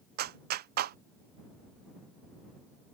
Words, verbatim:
(no speech)